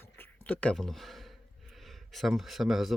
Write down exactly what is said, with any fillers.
Таке воно. Сам, саме газове.